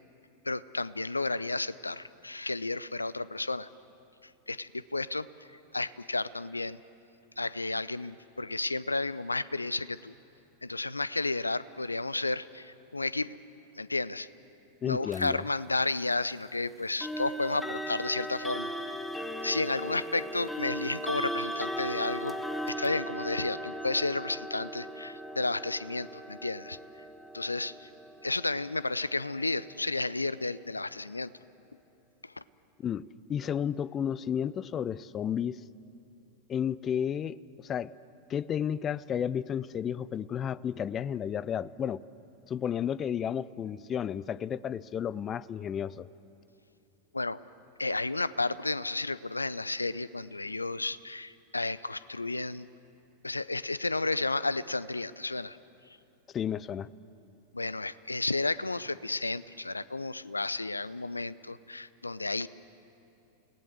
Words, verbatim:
pero también lograría aceptar que el líder fuera otra persona. Estoy dispuesto a escuchar también a que alguien, porque siempre hay alguien con más experiencia que tú. Entonces, más que liderar, podríamos ser un equipo, ¿me entiendes? No buscar mandar y ya, sino que pues todos podemos aportar de cierta forma. Si en algún aspecto me eligen como representante de algo, está bien, como te decía, tú puedes ser el representante del abastecimiento, ¿me entiendes? Entonces, eso también me parece que es un líder, tú serías el líder de, del abastecimiento. Mm. Y según tu conocimiento sobre zombies, ¿en qué, o sea, qué técnicas que hayas visto en series o películas aplicarías en la vida real? Bueno, suponiendo que, digamos, funcionen, o sea, ¿qué te pareció lo más ingenioso? Bueno, eh, hay una parte, no sé si recuerdas en la serie, cuando ellos eh, construyen, o sea, este, este nombre se llama Alexandria, ¿te suena? Sí, me suena. Bueno, ese era como su epicentro, o sea, era como su base, era un momento donde ahí